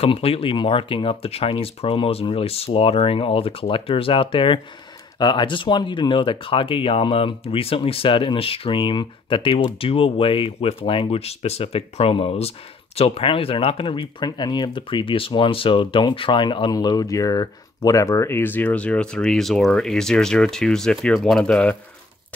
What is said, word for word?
completely marking up the Chinese promos and really slaughtering all the collectors out there. Uh, I just wanted you to know that Kageyama recently said in a stream that they will do away with language-specific promos. So apparently they're not going to reprint any of the previous ones, so don't try and unload your whatever A zero zero threes or A zero zero twos if you're one of the